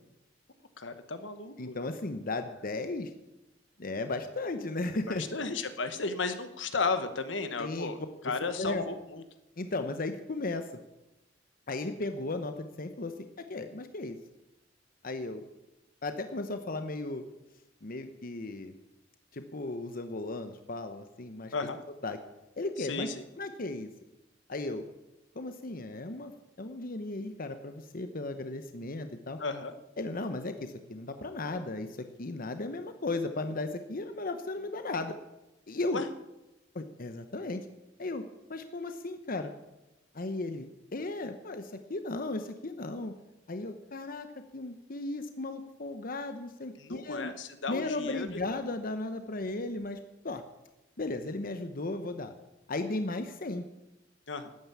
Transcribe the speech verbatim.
O cara tá maluco. Então, assim, dá dez é bastante, né? Bastante, é bastante. Mas não custava também, né? Sim, pô, o cara salvou muito. Então, mas aí que começa. Aí ele pegou a nota de cem e falou assim, ah, que é? Mas que é isso? Aí eu... Até começou a falar meio... Meio que... Tipo, os angolanos falam, assim, mas com esse sotaque. Ele quer, mas, mas que é isso? Aí eu... Como assim? É, uma, é um dinheirinho aí, cara, pra você, pelo agradecimento e tal. Uhum. Ele, não, mas é que isso aqui não dá pra nada. Isso aqui, nada é a mesma coisa. Pra me dar isso aqui, era melhor que você não me dar nada. E eu... Ué? Exatamente. Aí eu, mas como assim, cara? Aí ele, é, pô, isso aqui não, isso aqui não. Aí eu, caraca, que, que isso, que maluco folgado, não sei o quê. Não é, você dá um dinheiro. Nem obrigado a dar nada pra ele, mas, ó, beleza, ele me ajudou, eu vou dar. Aí dei mais cem. Ah.